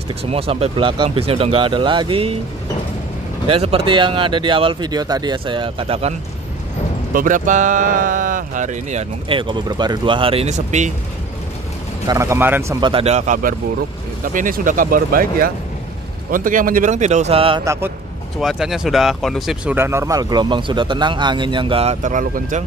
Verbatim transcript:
Semua sampai belakang, bisnya udah nggak ada lagi. Dan seperti yang ada di awal video tadi ya saya katakan, beberapa hari ini ya, eh kok beberapa hari, dua hari ini sepi. Karena kemarin sempat ada kabar buruk, tapi ini sudah kabar baik ya. Untuk yang menyeberang tidak usah takut, cuacanya sudah kondusif, sudah normal, gelombang sudah tenang, anginnya nggak terlalu kencang.